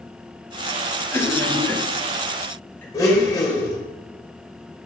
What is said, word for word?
(no speech)